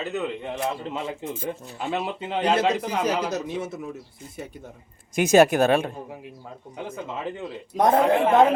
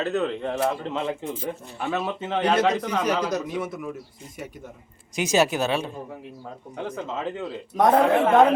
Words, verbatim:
C C ಹಾಕಿದಾರಲ್ರಿ?